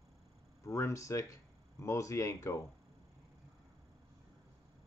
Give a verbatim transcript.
Brimsic, Mosienko.